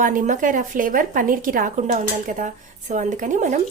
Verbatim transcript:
ఆ నిమ్మకాయ ఫ్లేవర్ పన్నీర్కి రాకుండా ఉండాలి కదా, సో అందుకని మనం